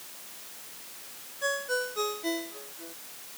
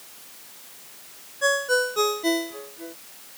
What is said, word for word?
(no speech)